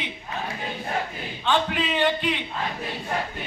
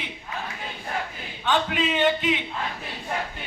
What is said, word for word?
आपली एकी